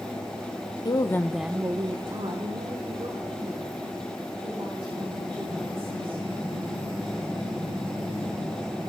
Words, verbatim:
Oh, ganda. Movie.